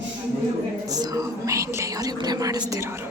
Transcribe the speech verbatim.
So mainly ಇವ್ರಿಬ್ರೆ ಮಾಡಿಸ್ತಿರೋರು.